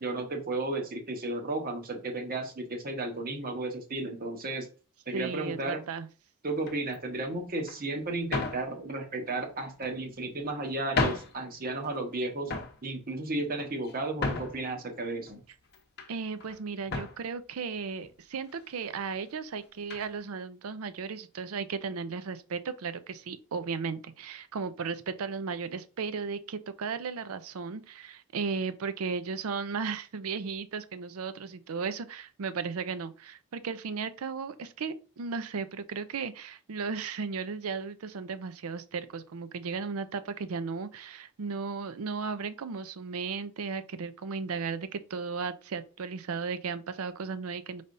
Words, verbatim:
yo no te puedo decir que el cielo es rojo, a no ser que tengas riqueza y daltonismo, algo de ese estilo. Entonces, te sí, quería preguntar, ¿tú qué opinas? ¿Tendríamos que siempre intentar respetar hasta el infinito y más allá a los ancianos, a los viejos, incluso si ellos están equivocados? ¿O qué opinas acerca de eso? Eh, pues mira, yo creo que siento que a ellos hay que, a los adultos mayores y todo eso hay que tenerles respeto, claro que sí, obviamente, como por respeto a los mayores, pero de que toca darle la razón, eh, porque ellos son más viejitos que nosotros y todo eso, me parece que no, porque al fin y al cabo, es que, no sé, pero creo que los señores ya adultos son demasiado tercos, como que llegan a una etapa que ya no... No, no abren como su mente a querer como indagar de que todo ha, se ha actualizado, de que han pasado cosas nuevas y que no